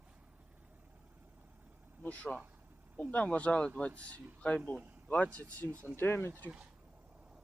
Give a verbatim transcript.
Ну що, будемо вважали двадцять сім. Хай буде двадцять сім сантиметрів.